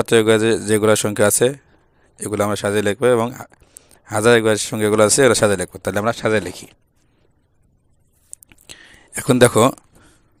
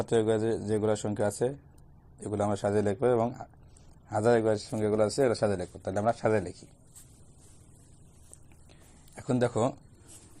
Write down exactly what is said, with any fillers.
যেগুলো সংখ্যা আছে এগুলো আমরা সাজিয়ে লিখবো এবং হাজার একবার সংখ্যাগুলো আছে এগুলো সাজিয়ে লিখবো। তাহলে আমরা সাজিয়ে লিখি। এখন দেখো